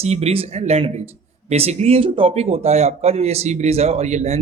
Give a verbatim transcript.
C bridge and land bridge. Basically ये जो topic होता है आपका, जो ये सी ब्रिज है और ये लैंड